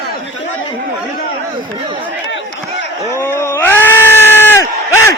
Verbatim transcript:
ও